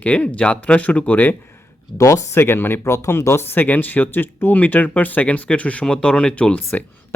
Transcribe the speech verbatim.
কে যাত্রা শুরু করে দশ সেকেন্ড মানে প্রথম দশ সেকেন্ড সে হচ্ছে two metre per second square সুষম ত্বরণে চলছে।